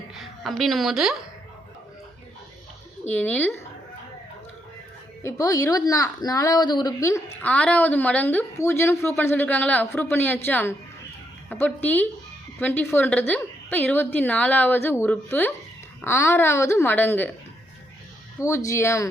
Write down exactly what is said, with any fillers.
அப்படின்னும் போது எனில் இப்போது இருபத்தி நா நாலாவது உறுப்பின் ஆறாவது மடங்கு பூஜ்ஜியம் ப்ரூவ் பண்ண சொல்லியிருக்காங்களா, ப்ரூவ் பண்ணியாச்சா. அப்போ டி டுவெண்ட்டி ஃபோர்ன்றது இப்போ இருபத்தி நாலாவது உறுப்பு ஆறாவது மடங்கு பூஜ்ஜியம்.